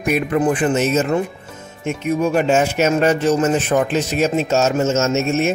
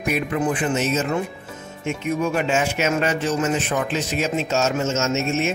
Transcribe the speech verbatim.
Paid promotion नहीं कर रहा हूँ। ये क्यूबो का डैश कैमरा जो मैंने शॉर्टलिस्ट किया अपनी कार में लगाने के लिए,